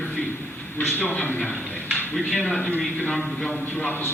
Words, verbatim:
feet. We're still under that. We cannot do economic development throughout this